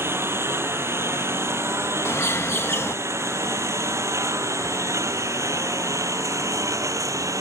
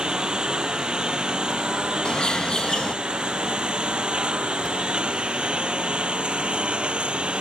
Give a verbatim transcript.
(no speech)